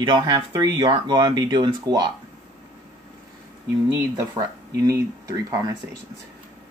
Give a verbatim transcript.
You don't have three, you aren't going to be doing squat. You need the front. You need three palmar stations.